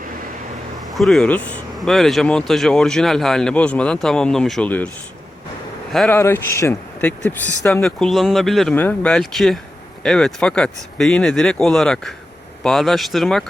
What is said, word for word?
kuruyoruz. Böylece montajı orijinal halini bozmadan tamamlamış oluyoruz. Her araç için tek tip sistemde kullanılabilir mi? Belki evet, fakat beyine direkt olarak bağdaştırmak